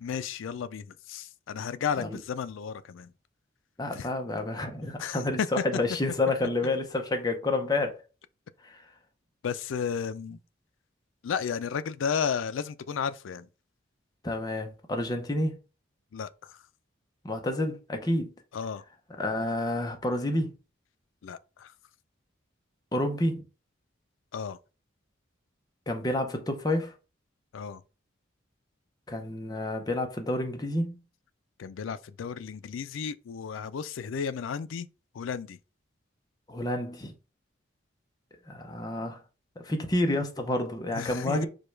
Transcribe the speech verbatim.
ماشي يلا بينا. انا هرجع لك يلا. بالزمن لورا كمان. لا صعب يا عم. انا لسه واحد وعشرين سنة، خلي بالك لسه بشجع الكورة امبارح. بس آم، لا يعني الراجل ده لازم تكون عارفه يعني. تمام، ارجنتيني. لا. معتزل اكيد. اه. آه برازيلي. لا. اوروبي. اه. كان بيلعب في التوب فايف. اه. كان آه بيلعب في الدوري الانجليزي. كان بيلعب في الدوري الانجليزي، وهبص هدية من عندي، هولندي. هولندي. آه في كتير يا اسطى برضه، يعني كان مهاجم.